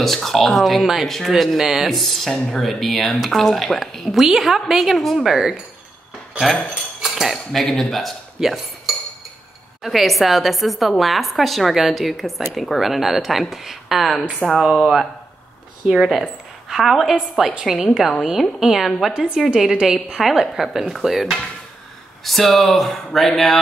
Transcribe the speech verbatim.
Let's call oh take my pictures. Goodness. Please send her a D M because oh, I hate We have Megan Holmberg. Okay? Okay. Megan, you're the best. Yes. Okay, so this is the last question we're gonna do because I think we're running out of time. Um, so here it is. How is flight training going and what does your day-to-day pilot prep include? So right now,